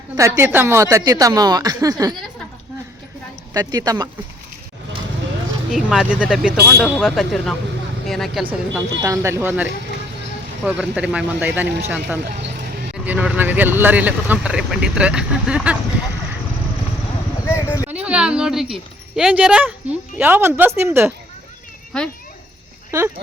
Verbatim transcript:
Tatitamo, tatitamo. ತತ್ತಿತಮ್ಮ ಈಗ ಮಾದಿದ್ದ ಡಬ್ಬಿ ತೊಗೊಂಡು ಹೋಗಕತ್ತೀವಿ ನಾವು. ಏನೋ ಕೆಲಸದಿಂದ ನಮ್ಮ ಸುಲ್ತಾನದಲ್ಲಿ ಹೋದ್ರಿ ಹೋಗಿ ಬರ್ತಾರೆ ಮಾಯಿ ಮುಂದೆ ಐದು ನಿಮಿಷ ಅಂತಂದು ಬಂದೀವಿ ನೋಡ್ರಿ. ನಾವೀಗ ಎಲ್ಲರೂ ಇಲ್ಲೇ ಕುತ್ಕೊಂಡ್ರಿ ಪಂಡಿತರು. ನೋಡ್ರಿ ಏನು ಜರ ಯಾವ ಒಂದು ಬಸ್ ನಿಮ್ದು?